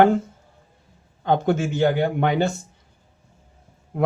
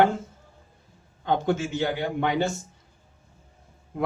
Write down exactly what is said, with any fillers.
one आपको दे दिया गया माइनस